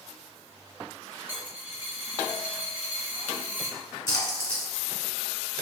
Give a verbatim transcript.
(no speech)